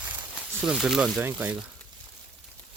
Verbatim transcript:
술은 별로 안 좋아하니까 이거